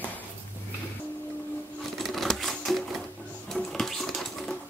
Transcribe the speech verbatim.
(no speech)